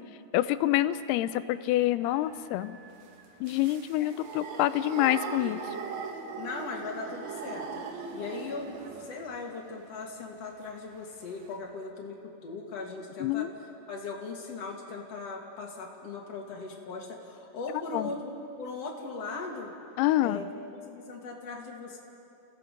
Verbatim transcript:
Eu fico menos tensa, porque, nossa, gente, mas eu tô preocupada demais com isso. Não, mas vai dar tudo certo. E aí, eu, sei lá, eu vou tentar sentar atrás de você, qualquer coisa tu me cutuca, a gente tenta uhum. fazer algum sinal de tentar passar uma para outra resposta. Ou tá por, um outro, por um outro lado, ah. é, eu consigo sentar atrás de você.